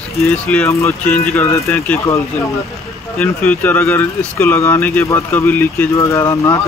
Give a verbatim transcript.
ये इसलिए हम लोग चेंज कर देते हैं किक ऑयल से। इन फ्यूचर अगर इसको लगाने के बाद कभी लीकेज वगैरह ना